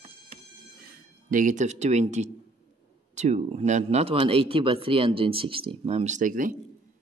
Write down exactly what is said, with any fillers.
Negative twenty-two. No, not one eighty, but three hundred sixty. My mistake there.